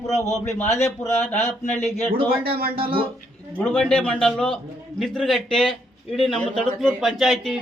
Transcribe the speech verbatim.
ಹೋಬಳಿ Madepura ನಾಗಪ್ಪನಹಳ್ಳಿ gate ಗುಡಬಂಡೆ ಮಂಡಲ ಗುಡಬಂಡೆ ಮಂಡಲ ನಿದ್ರಗಟ್ಟೆ ಇಡೀ ನಮ್ಮ ತಡಕೂರು ಪಂಚಾಯತಿ